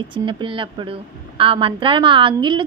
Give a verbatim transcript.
చిన్నపిల్లలప్పుడు ఆ మంత్రాలు మా అంగిళ్ళు